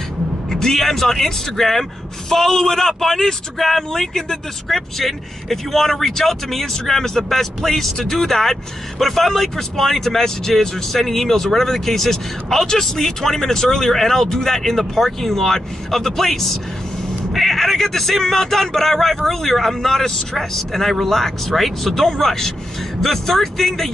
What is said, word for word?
D Ms on Instagram, follow it up on Instagram, link in the description if you want to reach out to me. Instagram is the best place to do that. But if I'm like responding to messages or sending emails or whatever the case is, I'll just leave twenty minutes earlier and I'll do that in the parking lot of the place. And I get the same amount done, but I arrive earlier. I'm not as stressed and I relax, right? So don't rush. The third thing that